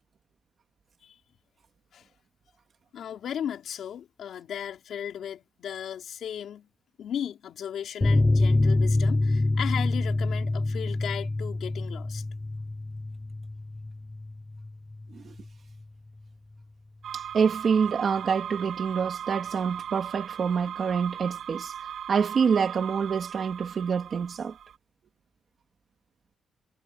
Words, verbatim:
Uh, very much so. Uh, they're filled with the same knee observation and gentle wisdom. I highly recommend a field guide to getting lost. A field uh, guide to getting lost, that sounds perfect for my current headspace. I feel like I'm always trying to figure things out.